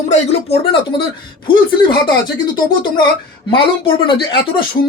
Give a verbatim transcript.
তোমরা এগুলো পরবে না, তোমাদের ফুল স্লিভ হাতা আছে কিন্তু তবুও তোমরা মালুম পড়বে না যে এতটা সুন্দর